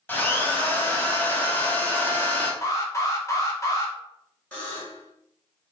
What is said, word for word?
(no speech)